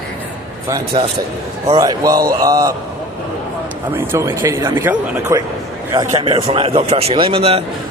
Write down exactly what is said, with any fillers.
Fantastic. All right, well, uh, I mean, talking with Katie D'Amico and a quick uh, cameo from Doctor Ashley Lehman there.